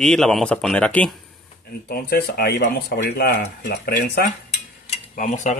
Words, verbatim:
y la vamos a poner aquí. Entonces ahí vamos a abrir la, la prensa. Vamos a